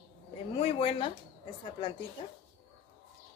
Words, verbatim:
Es muy buena esta plantita.